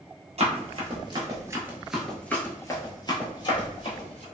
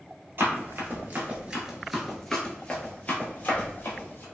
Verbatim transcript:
(no speech)